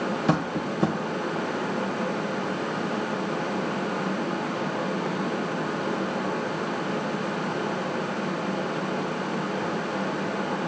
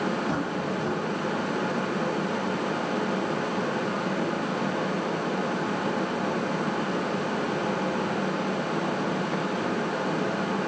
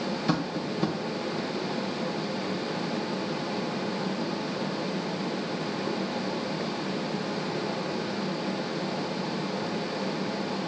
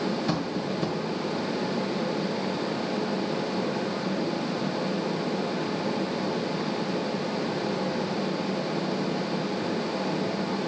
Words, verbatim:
(no speech)